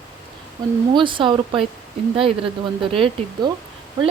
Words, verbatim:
ಒಂದು ಮೂರು ಸಾವಿರ ರೂಪಾಯಿಂದ ಇದರದ್ದು ಒಂದು ರೇಟ್ ಇದ್ದು ಒಳ್ಳೆ